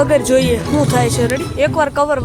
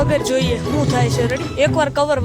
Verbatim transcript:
વગર જોઈએ શું થાય છે. રેડી એકવાર કવર